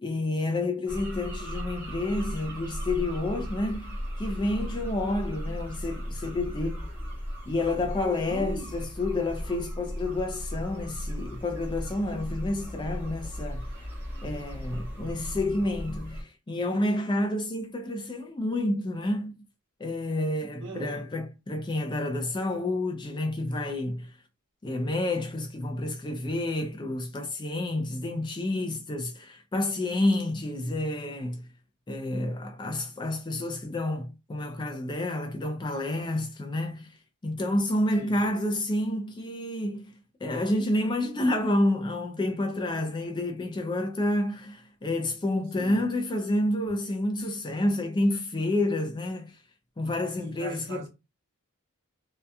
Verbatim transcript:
E ela é representante de uma empresa do exterior, né, que vende o óleo, né, o C B D. E ela dá palestras, tudo, ela fez pós-graduação nesse... Pós-graduação não, ela fez mestrado nessa, é, nesse segmento. E é um mercado, assim, que está crescendo muito, né? É, para quem é da área da saúde, né, que vai... É, médicos que vão prescrever para os pacientes, dentistas, pacientes, é, é, as, as pessoas que dão, como é o caso dela, que dão palestra, né? Então, são mercados, assim, que a gente nem imaginava há um, há um tempo atrás, né? E, de repente, agora está é, despontando e fazendo, assim, muito sucesso. Aí tem feiras, né? Com várias empresas que...